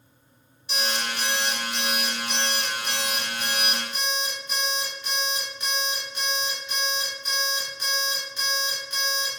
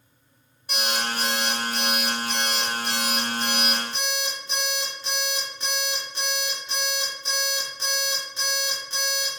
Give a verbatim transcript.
(no speech)